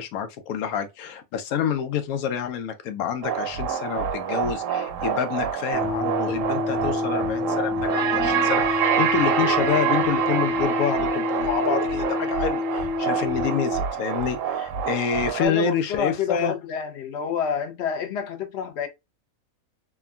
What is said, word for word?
مش معاك في كل حاجة، بس أنا من وجهة نظري يعني إنك تبقى عندك عشرين سنة وتتجوّز، يبقى ابنك فاهم حقوقه، يبقى أنت هتوصل أربعين سنة ابنك عنده عشرين سنة، أنتم الاتنين شباب، أنتم الاتنين من دور بعض، تبقوا مع بعض كده دي حاجة حلوة، شايف إن دي ميزة فاهمني؟ آآ في أنا غيري بابُص لها كده شايفها برضه يعني، اللي هو أنت ابنك هتفرح ب